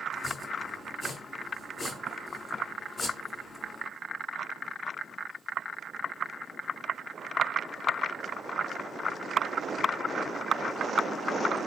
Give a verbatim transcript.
(no speech)